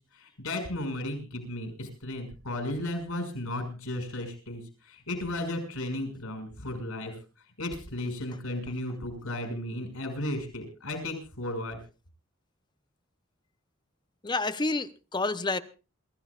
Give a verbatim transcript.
That memory gave me strength. College life was not just a stage, it was a training ground for life. Its lesson continue to guide me in every step I take forward. Yeah, I feel college life